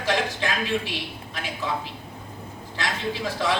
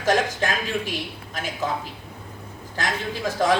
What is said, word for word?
collect stamp duty on a copy. Stamp duty must always